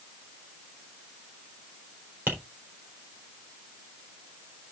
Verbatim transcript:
(no speech)